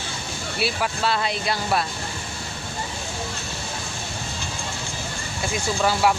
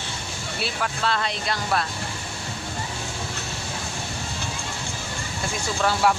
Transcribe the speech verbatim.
lipat bahay gang ba? Kasi sobrang baba